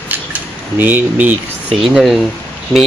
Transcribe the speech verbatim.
นี้มีอีกสีหนึ่งมี